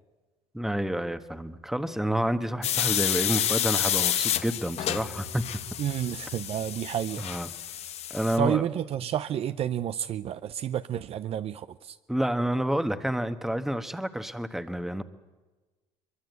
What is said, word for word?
أيوه، أيوه فاهمك. خلاص أنا لو عندي واحد صاحبي زي بيومي فؤاد أنا هابقى مبسوط جدًا بصراحة. امم ده دي حقيقة. آه. أنا طيب م انت ترشح لي ايه تاني مصري بقى، سيبك من الاجنبي خالص. لأ، أنا أنا باقول لك، أنا أنت لو عايزني أرشّح لك، أرشّح لك أجنبي. أنا